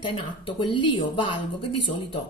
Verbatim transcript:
in atto quell'io valgo che di solito